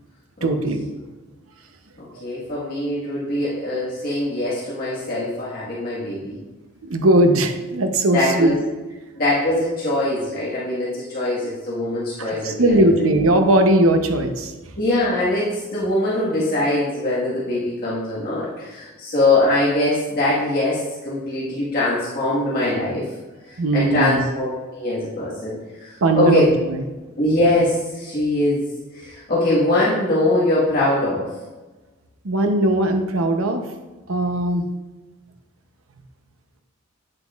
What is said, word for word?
Totally. Okay, for me, it would be uh, saying yes to myself for having my baby. Good. That's so That is sweet. that is a choice, right? I mean, it's a choice. It's the woman's choice at the end. Absolutely. Your body, your choice. Yeah, and it's the woman who decides whether the baby comes or not. So I guess that yes completely transformed my life and Hmm. transformed me as a person. Wonderful Okay, joy. yes, she is. Okay, one no you're proud of. One no I'm proud of. Um,